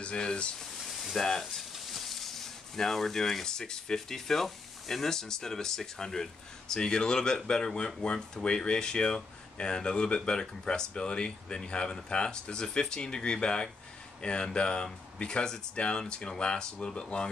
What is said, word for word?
is that now we're doing a six fifty fill in this instead of a six hundred. So you get a little bit better warmth to weight ratio and a little bit better compressibility than you have in the past. This is a fifteen degree bag, and um, because it's down, it's going to last a little bit longer.